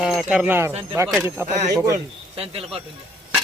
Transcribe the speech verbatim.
करणार बाकाची तापाची